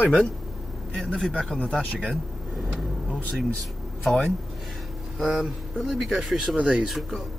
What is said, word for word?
Moment, yeah, nothing back on the dash again. All seems fine. Um, but let me go through some of these. We've got